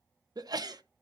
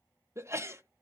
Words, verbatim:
(no speech)